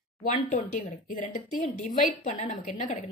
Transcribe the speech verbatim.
One twenty கிடைக்கும். இது ரெண்டுத்தையும் டிவைட் பண்ண நமக்கு என்ன கிடைக்கும்?